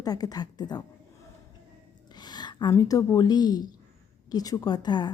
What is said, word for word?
তাকে থাকতে দাও। আমি তো বলি কিছু কথা,